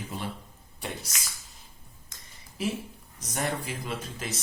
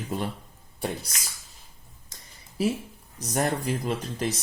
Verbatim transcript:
vírgula três. E zero vírgula trinta e cinco